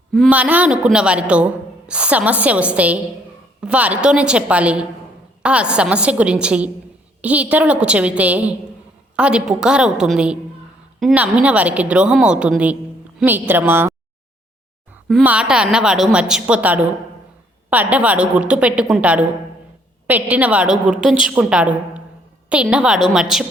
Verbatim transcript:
మన అనుకున్న వారితో సమస్య వస్తే వారితోనే చెప్పాలి. ఆ సమస్య గురించి ఇతరులకు చెబితే అది పుకారవుతుంది, నమ్మిన వారికి ద్రోహం అవుతుంది. మిత్రమా, మాట అన్నవాడు మర్చిపోతాడు, పడ్డవాడు గుర్తు పెట్టుకుంటాడు, పెట్టినవాడు గుర్తుంచుకుంటాడు, తిన్నవాడు మర్చిపో